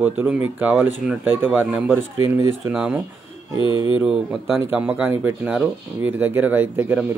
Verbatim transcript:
పోతులు మీకు కావాల్సినట్లయితే వారి నెంబర్ స్క్రీన్ మీద ఇస్తున్నాము. వీరు మొత్తానికి అమ్మకానికి పెట్టినారు. వీరి దగ్గర రైతు దగ్గర మీరు